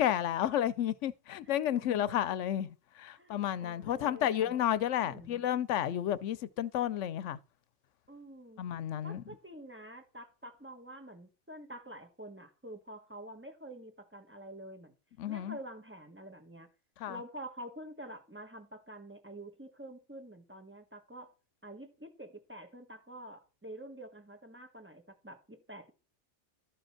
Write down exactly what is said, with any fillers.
แก่แล้วอะไรอย่างงี้ได้เงินคืนแล้วค่ะอะไรประมาณนั้นเพราะทำแต่อายุยังน้อยด้วยแหละพี่เริ่มแต่อายุแบบยี่สิบต้นๆอะไรอย่างเงี้ยค่ะอืมประมาณนั้นก็ก็จริงนะตักตักมองว่าเหมือนเพื่อนตักหลายคนอ่ะคือพอเขาอะไม่เคยมีประกันอะไรเลยเหมือนอือไม่ฮึเคยวางแผนอะไรแบบเนี้ยค่ะแล้วพอเขาเพิ่งจะแบบมาทำประกันในอายุที่เพิ่มขึ้นเหมือนตอนเนี้ยตักก็อ่ายี่สิบยี่สิบเจ็ดยี่สิบแปดเพื่อนตักก็ในรุ่นเดียวกันเขาจะมากกว่าหน่อยสักแบบยี่สิบแปด